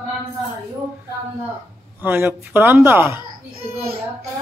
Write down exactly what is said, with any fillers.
परांदा। हाँ, परांदा।